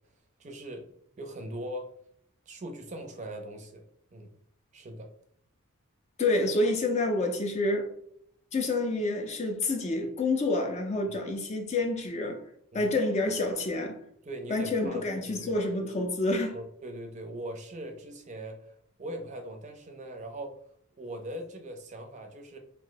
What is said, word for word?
就是有很多数据算不出来的东西。嗯，是的。对，所以现在我其实就相当于是自己工作，然后找一些兼职来挣一点小钱，对你完全不很棒，敢去做什么投资。对对对，我是之前我也不太懂，但是呢，然后我的这个想法就是